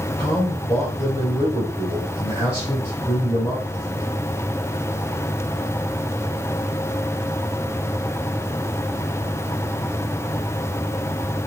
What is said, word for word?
Tom bought them in Liverpool and asked me to bring them up.